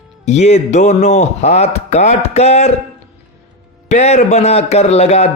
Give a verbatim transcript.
ये दोनों हाथ काट कर पैर बनाकर लगा